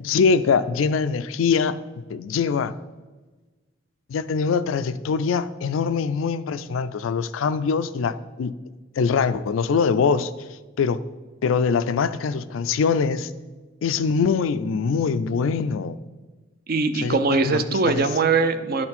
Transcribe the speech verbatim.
llega llena de energía, te lleva, ya ha tenido una trayectoria enorme y muy impresionante. O sea, los cambios y, la, y el rango, no solo de voz, pero, pero de la temática de sus canciones, es muy, muy bueno. Y, y como dices tú, ella mueve, mueve